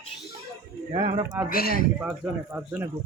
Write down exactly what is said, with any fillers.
হ্যাঁ আমরা পাঁচজনে আছি, পাঁচজনে পাঁচজনে